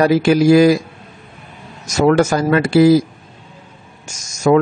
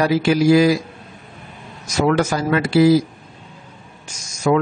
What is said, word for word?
तैयारी के लिए सोल्ड असाइनमेंट की सोल्ड